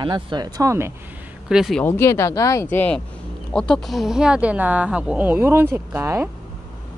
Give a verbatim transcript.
않았어요, 처음에. 그래서 여기에다가 이제 어떻게 해야 되나 하고 어, 요런 색깔